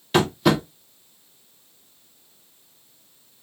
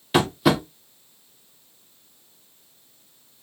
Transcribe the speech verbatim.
(no speech)